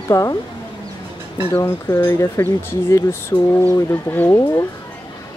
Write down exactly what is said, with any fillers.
pas. Donc euh, il a fallu utiliser le seau et le broc.